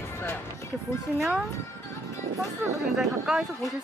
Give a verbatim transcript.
있어요. 이렇게 보시면 선수들도 굉장히 가까이서 보실